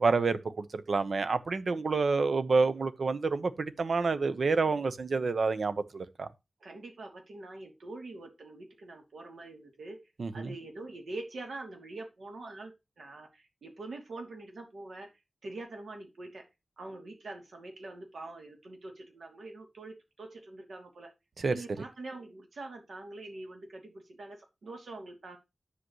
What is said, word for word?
வரவேற்பு குடுத்துருக்கலாமே! அப்பிடின்ட்டு உங்கள ப உங்களுக்கு வந்து ரொம்ப பிடித்தமானது வேறவங்க செஞ்சது ஏதாவது ஞாபகத்துல இருக்கா? கண்டிப்பா பார்த்தீங்கன்னா, என் தோழி ஒருத்தங்க வீட்டுக்கு நாங்க போறமாரி இருந்தது. ம்ஹ்ம். அது ஏதோ எதேர்ச்சியா தான் அந்த வழியா போனோம். அதனால நான் எப்பவுமே ஃபோன் பண்ணிட்டு தான் போவேன். தெரியாத்தனமா அன்னக்கி போயிட்டேன். அவுங்க வீட்ல அந்த சமயத்துல வந்து பாவம் ஏதோ துணி துவச்சிட்டு இருந்தாங்களோ! என்னவோ தோழி துவச்சிட்டு இருந்திருக்காங்க போல. சரி, என்னைய சரி. பார்த்தோனே அவுங்களுக்கு உற்சாகம் தாங்கல. என்னைய வந்து கட்டிப்பிடிச்சுட்டாங்க. சந்தோஷம் அவுங்களுக்கு தாங்க